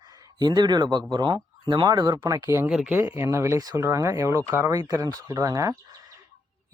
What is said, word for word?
இந்த வீடியோவில் பார்க்க போகிறோம். இந்த மாடு விற்பனைக்கு எங்கே இருக்குது, என்ன விலை சொல்கிறாங்க, எவ்வளோ கறவை திறன் சொல்கிறாங்க,